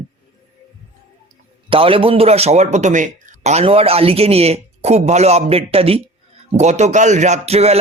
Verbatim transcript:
তাহলে বন্ধুরা সবার প্রথমে আনোয়ার আলীকে নিয়ে খুব ভালো আপডেটটা দিই। গতকাল রাত্রেবেলা